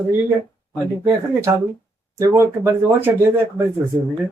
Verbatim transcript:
ਠੀਕ ਹੈ ਹਾਂਜੀ ਫੇਰ ਖੜੀ ਛਾਲੂ ਤੇ ਉਹ ਇੱਕ ਬੰਦੇ ਉਹ ਛੱਡੇ ਤੇ ਇੱਕ ਬੰਦੇ ਤੁਸੀਂ ਹੋਣਗੇ